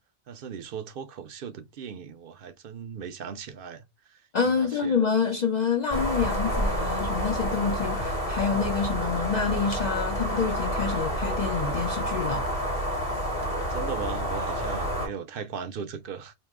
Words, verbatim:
但是你说脱口秀的电影，我还真没想起来有嗯，像什哪些。么什么辣目洋子啊，什么那些都已经，还有那个什么蒙娜丽莎，他们都已经开始拍电影电视剧了。真的吗？我好像没有太关注这个。